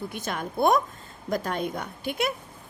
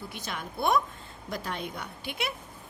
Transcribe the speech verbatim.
की चाल को बताएगा। ठीक है।